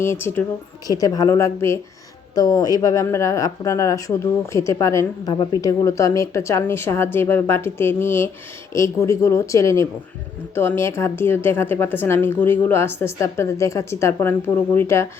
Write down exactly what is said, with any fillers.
নিয়েছি, একটু খেতে ভালো লাগবে। তো এইভাবে আপনারা আপনারা শুধু খেতে পারেন ভাপা পিঠেগুলো। তো আমি একটা চালনির সাহায্যে এইভাবে বাটিতে নিয়ে এই গুঁড়িগুলো চেলে নেব। তো আমি এক হাত দিয়ে দেখাতে পারতেছেন, আমি গুঁড়িগুলো আস্তে আস্তে আপনাদের দেখাচ্ছি, তারপর আমি পুরো গুঁড়িটা